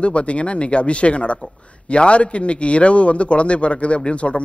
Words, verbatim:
இது பார்த்தீங்கன்னா இன்னைக்கு அபிஷேகம் நடக்கும். யாருக்கு இன்னைக்கு இரவு வந்து குழந்தை பிறக்குது அப்படின்னு சொல்ற